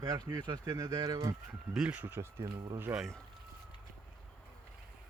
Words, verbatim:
верхньої частини дерева. Більшу частину врожаю.